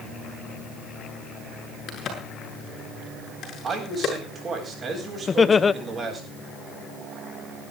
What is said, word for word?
I was sent twice, as you were supposed to in the last